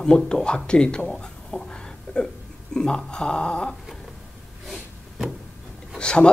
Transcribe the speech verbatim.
もっとはっきりとまあさま